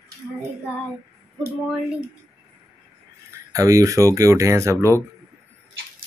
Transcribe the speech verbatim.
Hi guys, good morning. अभी सो के उठे हैं सब लोग।